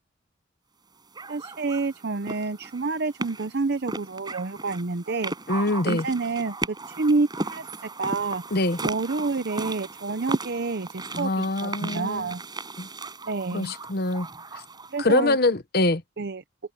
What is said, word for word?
사실 저는 주말에 좀 더 상대적으로 여유가 있는데 음 네. 문제는 그 취미 클래스가 네. 월요일에 저녁에 이제 수업이 아. 있거든요. 네. 그러시구나. 그래서 그러면은 예. 네. 뭐